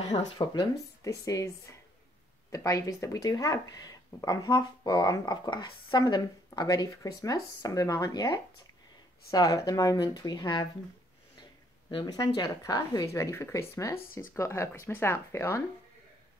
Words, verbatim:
house problems. This is the babies that we do have. I'm half, well, I'm, I've got some of them are ready for Christmas, some of them aren't yet. So at the moment we have little Miss Angelica, who is ready for Christmas. She's got her Christmas outfit on.